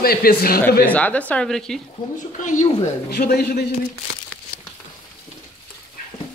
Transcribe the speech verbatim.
É pesada, é pesada essa árvore aqui. Como isso caiu, velho? Ajuda aí, ajuda aí, ajuda aí.